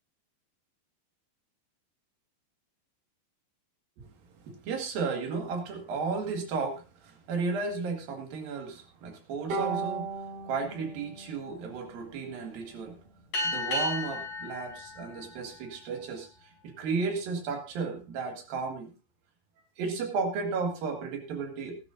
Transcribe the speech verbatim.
Yes, uh, you know, after all this talk, I realized like something else. Like sports also quietly teach you about routine and ritual. The warm up laps and the specific stretches. It creates a structure that's calming. It's a pocket of uh, predictability